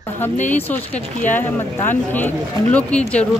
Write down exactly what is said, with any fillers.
हमने ये सोचकर किया है मतदान की हम लोग की जरूरत